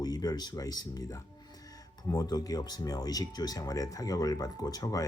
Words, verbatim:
이별수가 있습니다. 부모 덕이 없으며 의식주 생활에 타격을 받고 처가에